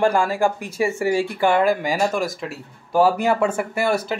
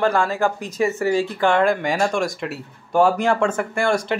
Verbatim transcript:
लाने का पीछे सिर्फ एक ही कारण है, मेहनत और स्टडी। तो आप भी यहाँ पढ़ सकते हैं और स्टडी